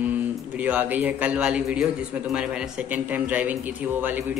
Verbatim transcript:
video आ गई है कल वाली वीडियो जिसमें तुम्हारे भाई ने सेकेंड टाइम ड्राइविंग की थी, वो वाली वीडियो